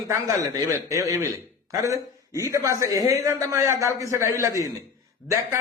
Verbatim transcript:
තංගල්ලට ඒ ඒ වෙලේ. හරිද? ඊට පස්සේ එහෙ ඉඳන් තමයි යා ගල්කිස්සට ඇවිල්ලා තියෙන්නේ. දැක්ක